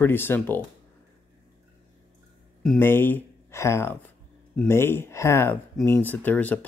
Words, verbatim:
Pretty simple. May have. May have means that there is a